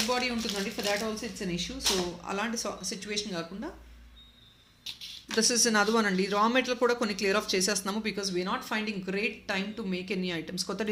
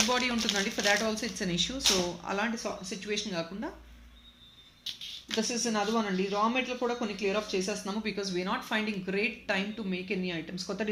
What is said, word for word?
Body ఉంటుందండి, for that also it's an issue. So అలాంటి situation కాకుండా దిస్ ఇస్ అదర్ వన్ అండి. Raw material కూడా కొన్ని clear of చేసేస్తున్నాము because we are not finding great time to make any items. కొత్త